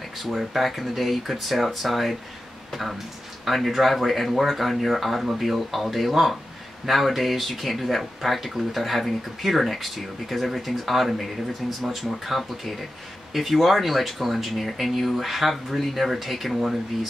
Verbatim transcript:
Where back in the day you could sit outside um, on your driveway and work on your automobile all day long. Nowadays you can't do that practically without having a computer next to you because everything's automated, everything's much more complicated. If you are an electrical engineer and you have really never taken one of these